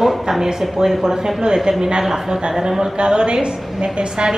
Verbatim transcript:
También se puede, por ejemplo, determinar la flota de remolcadores necesaria